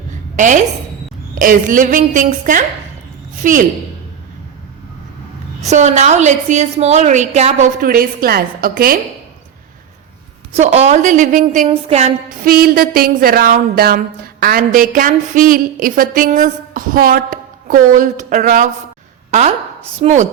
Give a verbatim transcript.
S is living things can feel. So now let's see a small recap of today's class. Okay. So all the living things can feel the things around them, and they can feel if a thing is hot, cold, rough or smooth.